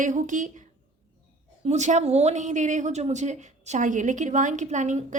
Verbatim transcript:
रहे हो कि मुझे आप वो नहीं दे रहे हो जो मुझे चाहिए, लेकिन डिवाइन की प्लानिंग